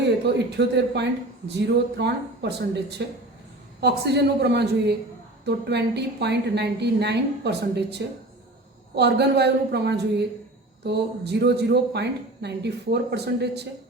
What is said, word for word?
જોઈએ તો ઇઠ્યોતેર પોઈન્ટ ઝીરો ત્રણ પર્સન્ટેજ છે. ઓક્સિજનનું પ્રમાણ જોઈએ તો twenty point ninety nine percentage છે. ઓર્ગન વાયુનું પ્રમાણ જોઈએ તો zero zero point ninety four percentage છે.